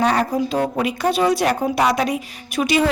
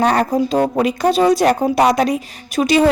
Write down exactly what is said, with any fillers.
না, এখন তো পরীক্ষা চলছে, এখন তাড়াতাড়ি ছুটি হয়ে